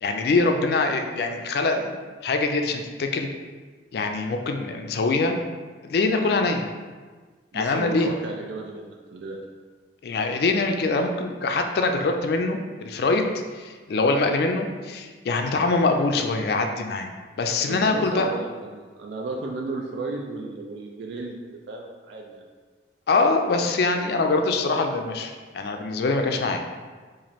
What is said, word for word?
يعني ليه ربنا يعني خلق حاجة ديّة عشان تتاكل؟ يعني ممكن نسويها، ليه ناكلها نيّة؟ يعني أنا بالضبط آه، ليه؟ يعني جامد جدًا خلّي بالك. يعني ليه نعمل كده؟ أنا ممكن حتى أنا جرّبت منّه الفرايد اللي هو المقلي منّه، يعني طعمه مقبول شوية يعدّي معايا، بس إن أنا لسه آكل هاقول لك بقى أنا أنا باكل منّه الفرايد وال والgrilled فاهم، عادي يعني. آه، بس يعني أنا ما جرّبتش الصراحة اللي بالمشوي، يعني أنا بالنسبة لي ما جاش معايا.